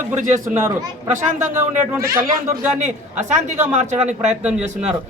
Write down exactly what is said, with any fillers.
గురి చేస్తున్నారు. ప్రశాంతంగా ఉండేటువంటి కళ్యాణ దుర్గాన్ని అశాంతిగా మార్చడానికి ప్రయత్నం చేస్తున్నారు.